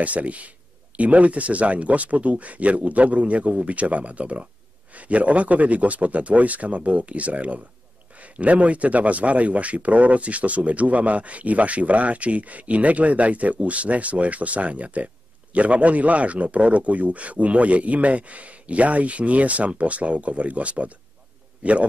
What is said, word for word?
veselih. I molite se zaň Gospodu, jer u dobru njegovu bit će vama dobro. Jer ovako veli Gospod nad vojskama, Bog Izraelov. Nemojte da vas varaju vaši proroci što su među vama i vaši vrači i ne gledajte u sne svoje što sanjate. Jer vam oni lažno prorokuju u moje ime, ja ih nijesam poslao, govori Gospod. Jer